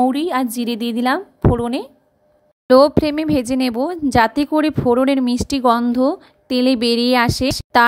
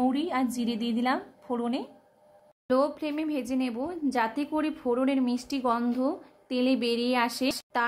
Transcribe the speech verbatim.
মৌরি আর জিরে দিয়ে দিলাম ফোড়নে। লো ফ্লেমে ভেজে নেব যাতে করে ফোড়নের মিষ্টি গন্ধ তেলে বেরিয়ে আসে। তার